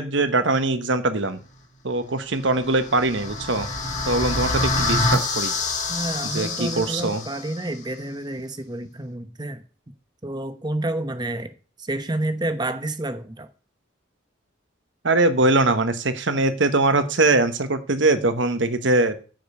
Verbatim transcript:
যে data mining এক্সামটা দিলাম, তো কোশ্চেন তো অনেকগুলোই পারি নাই, বুঝছো? তো বললাম তোমার সাথে একটু ডিসকাস করি যে কি করছো। পারি নাই, বেঁধে বেঁধে গেছি পরীক্ষার মধ্যে। তো কোনটা মানে সেকশন এতে বাদ দিছিলা কোনটা? আরে বইলো না, মানে সেকশন এতে তোমার হচ্ছে অ্যান্সার করতে যে যখন দেখি যে